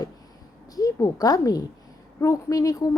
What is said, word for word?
কি বোকা মেয়ে। রুক্মিণী কুমার